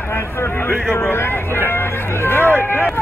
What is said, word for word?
There you go, bro.